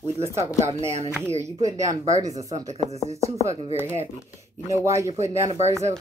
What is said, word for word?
We, let's talk about now and here. You putting down burdens or something because it's too fucking very happy. You know why you're putting down the burdens of it?